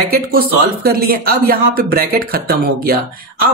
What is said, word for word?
Bracket को solve कर लिए। अब यहाँ पे ब्रैकेट खत्म हो गया। अब